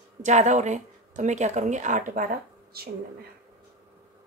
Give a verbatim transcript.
ज़्यादा हो रहे हैं तो मैं क्या करूँगी आठ बारह छीन में